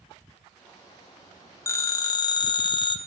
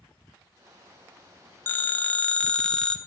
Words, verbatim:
(no speech)